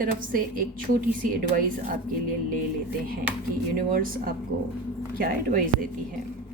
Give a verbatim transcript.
तरफ से एक छोटी सी एडवाइस आपके लिए ले लेते हैं कि यूनिवर्स आपको क्या एडवाइस देती है।